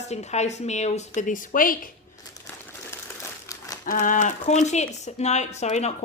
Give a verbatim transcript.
just in case meals for this week. Uh, corn chips, no, sorry, not corn